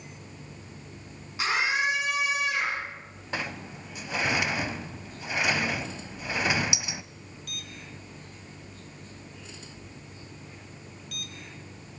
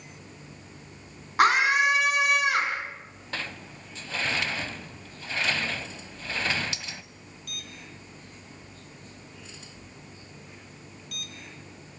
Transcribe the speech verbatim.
(no speech)